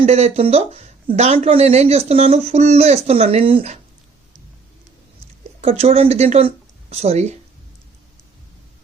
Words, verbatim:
ఏదైతుందో దాంట్లో నేను ఏం చేస్తున్నాను, ఫుల్ వేస్తున్నాను. నేను ఇక్కడ చూడండి, దీంట్లో సారీ